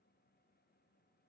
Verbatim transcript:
(no speech)